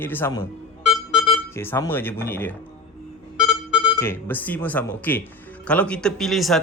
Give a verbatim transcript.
Dia sama. Okay, sama je bunyi dia. Okay, besi pun sama. Okay, kalau kita pilih satu